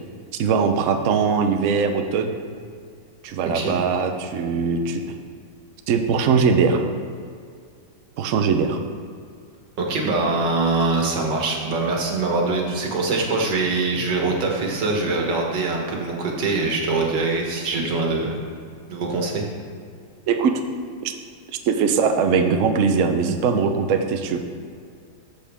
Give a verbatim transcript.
Tu vas en printemps, hiver, automne, tu vas Ok. là-bas, tu, tu... C'est pour changer d'air. Pour changer d'air. Ok, bah ça marche. Bah merci de m'avoir donné tous ces conseils. Je pense que je vais, je vais retaffer ça, je vais regarder un peu de mon côté et je te redirai si j'ai besoin de nouveaux conseils. Écoute, je je t'ai fait ça avec grand plaisir. N'hésite pas à me recontacter si tu veux.